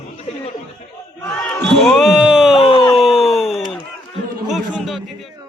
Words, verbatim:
গোল, খুব সুন্দর।